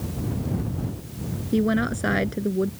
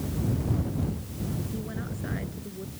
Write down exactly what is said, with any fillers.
He went outside to the wood